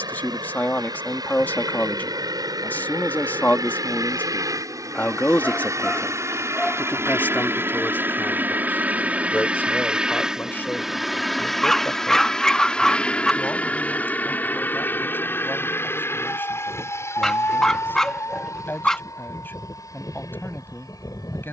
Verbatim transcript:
Institute of Psionics and Parapsychology. As soon as I saw this morning's paper. How goes it, Secretary? Tutupa stumbled towards the command box. Drake's hand caught my shoulder, and it gripped up there. He wanted me to point toward that which had won the exclamation for him, one glance, edge to edge, and alternately against